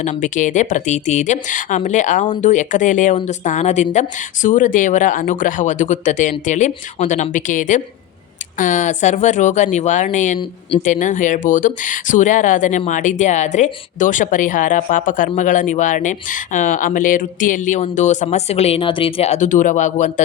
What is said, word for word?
ನಂಬಿಕೆ ಇದೆ, ಪ್ರತೀತಿ ಇದೆ. ಆಮೇಲೆ ಆ ಒಂದು ಎಕ್ಕದ ಎಲೆಯ ಒಂದು ಸ್ನಾನದಿಂದ ಸೂರ್ಯದೇವರ ಅನುಗ್ರಹ ಒದಗುತ್ತದೆ ಅಂತೇಳಿ ಒಂದು ನಂಬಿಕೆ ಇದೆ. ಸರ್ವ ರೋಗ ನಿವಾರಣೆ ಅಂತೇನು ಹೇಳ್ಬೋದು. ಸೂರ್ಯಾರಾಧನೆ ಮಾಡಿದ್ದೇ ಆದರೆ ದೋಷ ಪರಿಹಾರ, ಪಾಪ ಕರ್ಮಗಳ ನಿವಾರಣೆ, ಆಮೇಲೆ ವೃತ್ತಿಯಲ್ಲಿ ಒಂದು ಸಮಸ್ಯೆಗಳು ಏನಾದರೂ ಇದ್ದರೆ ಅದು ದೂರವಾಗುವಂಥದ್ದು,